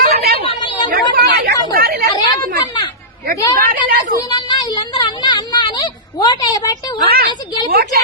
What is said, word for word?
వీళ్ళందరూ అన్న అన్న అని ఓటేయబట్టి ఓటేసి గెలిపించారు.